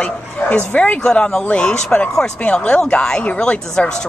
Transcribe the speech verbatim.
He's very good on the leash, but of course, being a little guy, he really deserves to